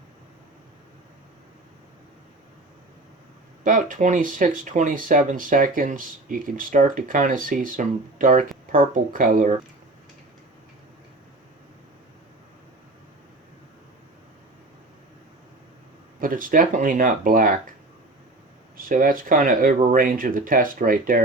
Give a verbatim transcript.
About twenty-six, twenty-seven seconds, you can start to kind of see some dark purple color. But it's definitely not black. So that's kind of over range of the test right there.